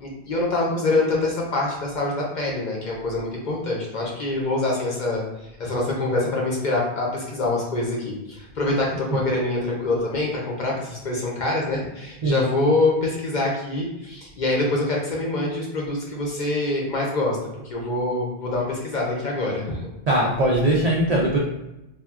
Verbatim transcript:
E e eu não estava considerando tanto essa parte da saúde da pele, né, que é uma coisa muito importante. Então acho que eu vou usar, assim, essa essa nossa conversa para me inspirar a pesquisar umas coisas aqui. Aproveitar que eu tô com uma graninha tranquila também para comprar, porque essas coisas são caras, né, já vou pesquisar aqui, e aí depois eu quero que você me mande os produtos que você mais gosta, porque eu vou vou dar uma pesquisada aqui agora. Tá, pode deixar então. Depois